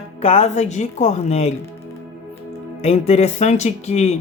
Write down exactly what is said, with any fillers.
casa de Cornélio. É interessante que